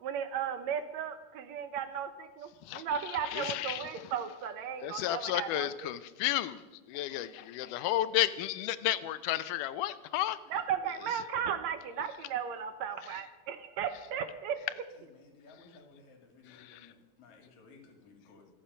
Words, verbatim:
when it uh messed up because you ain't got no signal. You know, he out there with the rich folks, so they ain't. That sapsucker is confused. Yeah, yeah, you got the whole deck, n- network trying to figure out what, huh? That's okay, man. Call Nike. Nike know what I'm talking about.